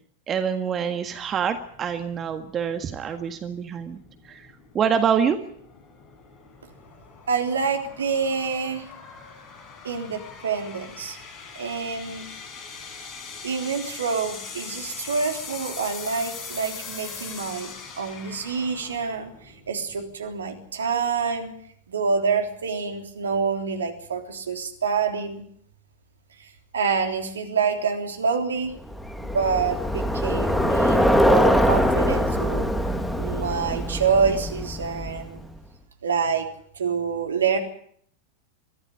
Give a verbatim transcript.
Even when it's hard, I know there's a reason behind it. What about you? I like the independence. And even though it's stressful, I like like making my own decision, structure my time, do other things, not only like focus to study. And it feels like I'm slowly but became more independent. My choices are like to learn